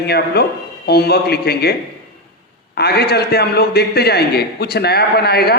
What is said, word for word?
आप लोग होमवर्क लिखेंगे। आगे चलते हम लोग देखते जाएंगे, कुछ नयापन आएगा।